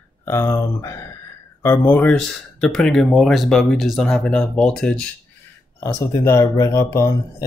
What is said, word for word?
Um, our motors, they're pretty good motors, but we just don't have enough voltage. Uh, something that I read up on